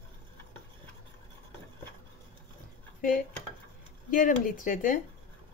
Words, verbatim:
Ve yarım litrede